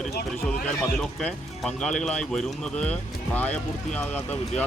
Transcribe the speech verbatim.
പരിശോധിച്ചാൽ അതിലൊക്കെ പങ്കാളികളായി വരുന്നത് പ്രായപൂർത്തിയാകാത്ത വിദ്യാർത്ഥികൾ